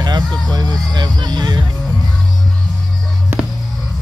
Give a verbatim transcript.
I have to play this every year.